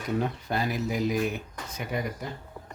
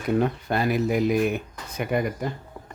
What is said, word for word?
ಇನ್ನು ಫ್ಯಾನ್ ಇಲ್ಲದೆ ಇಲ್ಲಿ ಸೆಕೆ ಆಗುತ್ತೆ.